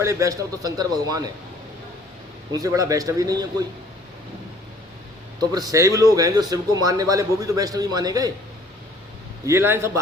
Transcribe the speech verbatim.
बड़े वैष्णव तो शंकर भगवान है, उनसे बड़ा वैष्णव ही नहीं है कोई। तो फिर शैव लोग हैं जो शिव को मानने वाले, वो भी तो वैष्णव ही माने गए। ये लाइन सब